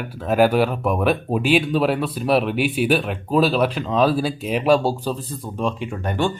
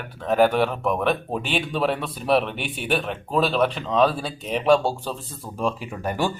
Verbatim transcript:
ആരാധകരുടെ പവർ. ഒടിയൻ എന്ന് പറയുന്ന സിനിമ റിലീസ് ചെയ്ത് റെക്കോർഡ് കളക്ഷൻ ആദ്യ ദിനം കേരള ബോക്സ് ഓഫീസിൽ സ്വന്തമാക്കിയിട്ടുണ്ടായിരുന്നു.